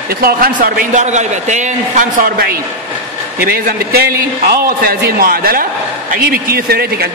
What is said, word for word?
يطلعوا خمسة وأربعين درجة يبقى تان خمسة وأربعين. يبقى إذا بالتالي أعوض في هذه المعادلة أجيب الكيو ثيوريتيكال